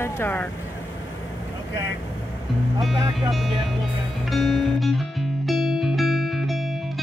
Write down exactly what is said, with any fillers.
Dark. Okay. I'll back up again a little bit.